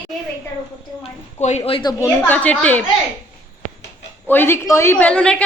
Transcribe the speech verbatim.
ওই ওই তো বনুর কাছে টেপ ওই দিক ওই বেলুনের